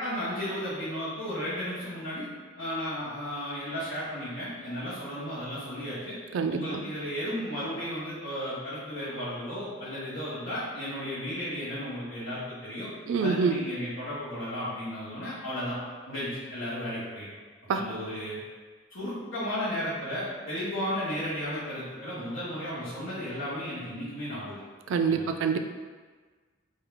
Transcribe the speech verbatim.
வணக்கம் அஞ்சு இருபது அப்படின்னப்போ ஒரு ரெண்டு நிமிஷம் முன்னாடி நான் எல்லாம் ஷேர் பண்ணிட்டேன். என்னெல்லாம் சொல்லணுமோ அதெல்லாம் சொல்லியாச்சு. உங்களுக்கு இதில் எதுவும் மறுபடியும் வந்து கருத்து வேறுபாடுகளோ அல்லது ஏதோ இருந்தால் என்னுடைய மெயில் ஐடி என்னன்னு உங்களுக்கு எல்லாருக்கும் தெரியும். அதுக்கு நீங்கள் என்னை தொடர்பு கொள்ளலாம் அப்படின்னதுன்னா அவ்வளோதான், முடிஞ்சு எல்லாரும் வேலைக்கு போயிடும். அந்த ஒரு சுருக்கமான நேரத்தில் தெளிவான நேரடியான கருத்துக்களை முதல் முறை அவங்க சொன்னது எல்லாமே எனக்கு இன்னைக்குமே நான் கண்டிப்பாக கண்டிப்பாக